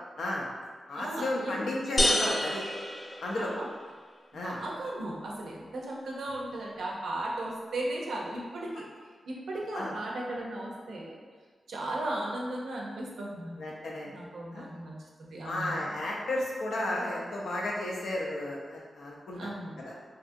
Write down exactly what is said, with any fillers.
ఆ! హాస్యం పండించేలాగా ఉంటది అందులో. ఆ! బాగాను. అసలెంత చక్కగా ఉంటదంటే, ఆ పాటొస్తేనే చాలు. ఇప్పటికి, ఇప్పటికి ఆ ఆ! పాటెక్కడన్నా వస్తే చాలా ఆనందంగా అనిపిస్తుందనమాట. వెంటనేను. నాకు ఆ! నాకు నచ్చుతది ఆ ఆ మ్యూజిక్. యాక్టర్స్ కూడా ఎంతో బాగా చేశారు అని అనుకుంటాను అవును. కదా!